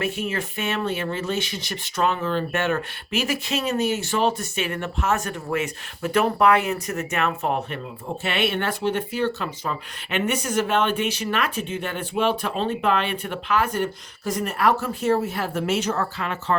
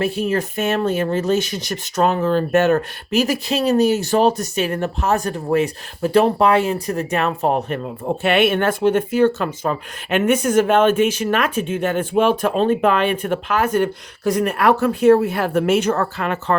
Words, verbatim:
making your family and relationships stronger and better. Be the king in the exalted state in the positive ways, but don't buy into the downfall of him, okay? And that's where the fear comes from. And this is a validation not to do that as well, to only buy into the positive, because in the outcome here, we have the major arcana card.